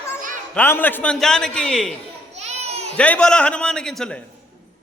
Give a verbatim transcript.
राम लक्ष्मण जानकी जय बोलो हनुमान की चले।